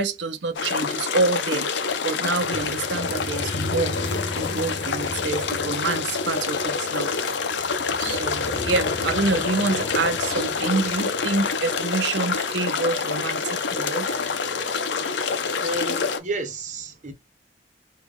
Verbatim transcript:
does not change, it's all there. But now we understand that there's more involved in it. There's the romance part of it now. So yeah, I don't know, do you want to add something? Do you think evolution favors romantic love? Um, yes, it